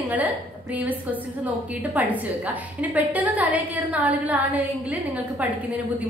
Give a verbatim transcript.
നിങ്ങൾ previous questions നോക്കിയിട്ട് പഠിച്ചു വെക്കുക. ഇനി പെട്ടെന്ന് തലയിൽ കയറുന്ന ആളുകളാണെങ്കിൽ നിങ്ങൾക്ക് പഠിക്കുന്നതിന് ബുദ്ധിമുട്ട്